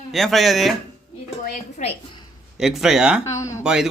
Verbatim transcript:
ఏం ఫ్రై అది? Egg fry. Egg ఫ్రైయా? అవును.